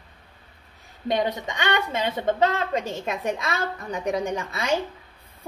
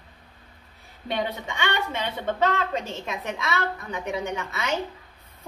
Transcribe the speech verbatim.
Meron sa taas, meron sa baba, pwedeng i-cancel out. Ang natira na lang ay